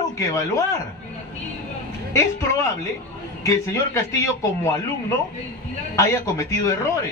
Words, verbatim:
Tengo que evaluar. Es probable que el señor Castillo como alumno haya cometido errores.